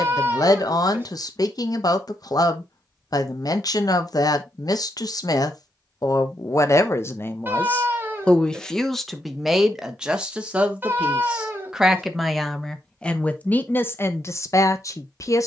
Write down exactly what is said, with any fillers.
had been led on to speaking about the club by the mention of that Mister Smith, or whatever his name was, who refused to be made a justice of the peace. Crack in my armor, and with neatness and dispatch he pierced